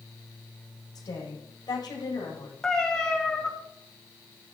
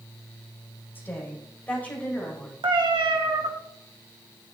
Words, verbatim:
Today, that's your dinner hour.